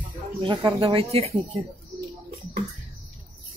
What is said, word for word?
жаккардовой техники.